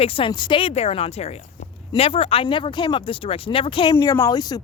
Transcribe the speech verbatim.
son stayed there in Ontario. Never, I never came up this direction, never came near Molly Super.